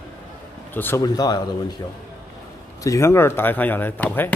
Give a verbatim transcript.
这车问题大呀，这问题啊！这油箱盖大家看下来打不开。